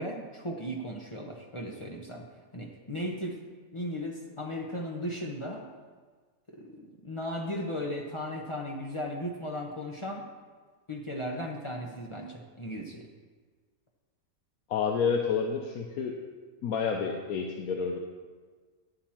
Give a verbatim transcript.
ve çok iyi konuşuyorlar. Öyle söyleyeyim sana. Hani native İngiliz Amerika'nın dışında e, nadir böyle tane tane güzel yutmadan konuşan ülkelerden bir tanesiyiz bence İngilizceyi. Abi evet olabilir çünkü bayağı bir eğitim görüyorum.